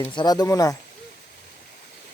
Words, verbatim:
Sarado mo na.